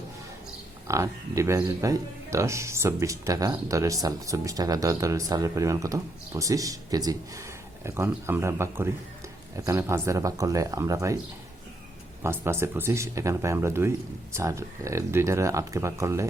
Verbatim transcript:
আট divided by দশ, চব্বিশ টাকা দরের চাল। চব্বিশ টাকা দর দরের চালের পরিমাণ কত? পঁচিশ কেজি। এখন আমরা ভাগ করি। এখানে পাঁচ দ্বারা ভাগ করলে আমরা পাই পাঁচ পাঁচে পঁচিশ, এখানে পাই আমরা দুই। চার দুই দ্বারা আটকে ভাগ করলে